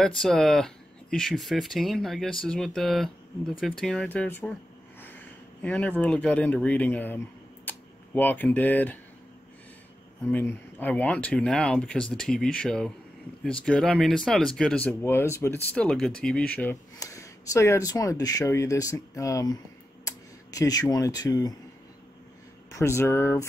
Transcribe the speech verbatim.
That's uh, issue fifteen, I guess, is what the the fifteen right there is for. Yeah, I never really got into reading um, Walking Dead. I mean, I want to now because the T V show is good. I mean, it's not as good as it was, but it's still a good T V show. So yeah, I just wanted to show you this um, in case you wanted to preserve